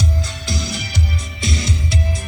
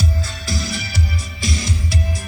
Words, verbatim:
(no speech)